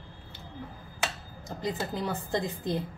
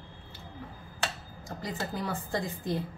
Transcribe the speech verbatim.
आपली चटणी मस्त दिसतीये.